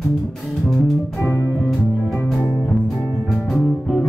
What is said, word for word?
(no speech)